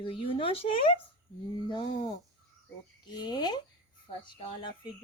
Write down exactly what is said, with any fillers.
Do you know shapes? No. Okay. First all of you